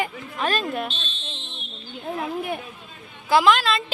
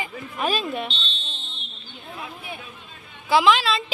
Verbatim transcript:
ಅದೆಂಗ ಕಮಾನ್ aunty